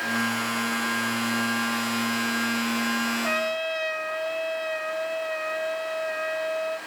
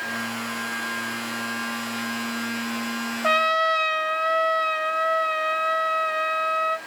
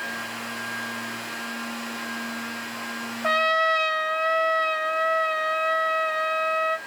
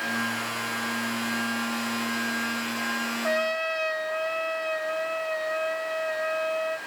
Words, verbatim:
(no speech)